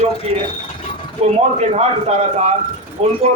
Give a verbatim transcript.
होती है, वो मौत के घाट उतारा था, उनको